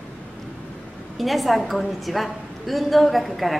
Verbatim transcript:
皆さんこんにちは。運動学から